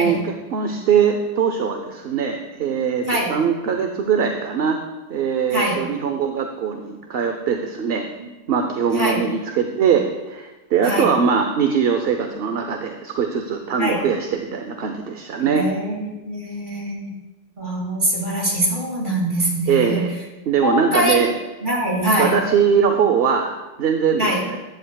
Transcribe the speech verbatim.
結婚して当初はですね、えーはい、さんかげつぐらいかな、えーはい、日本語学校に通ってですね、まあ、基本語を身につけて、はい、であとはまあ日常生活の中で少しずつ単語を増やしてみたいな感じでしたね。はい、えー、わあ、もう素晴らしい。そうなんですね。えー、でもなんかね、はい、私の方は全然ですね、はい